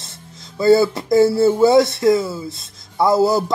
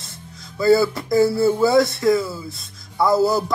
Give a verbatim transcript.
Way up in the West Hills, I will